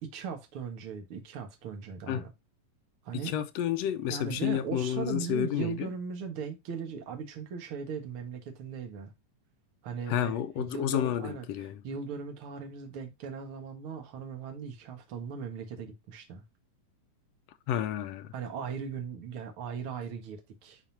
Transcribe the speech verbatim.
iki hafta önceydi. iki hafta önceydi Heh. abi. İki Hani hafta önce mesela bir yani şey ve o sıra yapmamamızın bizim sebebi yıl neydi? dönümümüze denk gelecek. Abi çünkü şeydeydi, memleketindeydi. Hani He o, e, o, o yıl dönüm zamana denk aynen geliyor yani. yıl dönümü tarihimize denk gelen zamanda hanımefendi iki haftalığına memlekete gitmişti. Ha. Hani ayrı gün, yani ayrı ayrı girdik.